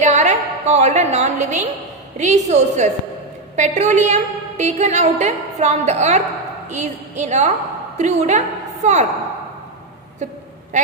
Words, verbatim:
They are called non-living resources. Petroleum taken out from the earth is in a crude form.